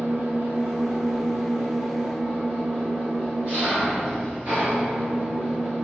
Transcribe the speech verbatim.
(no speech)